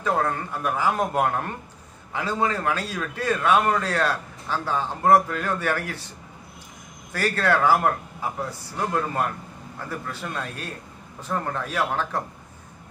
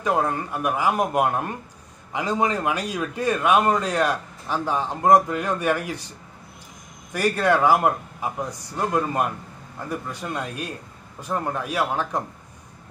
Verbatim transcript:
அந்த ராமபானம் அனுமனை வணங்கிவிட்டு ராமனுடைய அந்த அம்புராத்துறையிலே வந்து இறங்கிடுச்சு. திகைக்கிறார் ராமர். அப்போ சிவபெருமான் வந்து பிரசன்னாகி பிரசன்னம் பண்ண, ஐயா வணக்கம்,